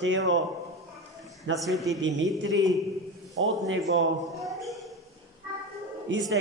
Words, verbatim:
tijelo na Svetý Dimitrij, od neho izde